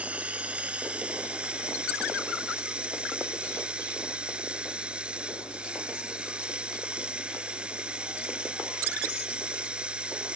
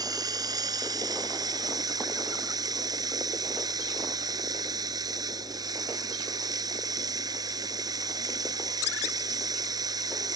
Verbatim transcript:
(no speech)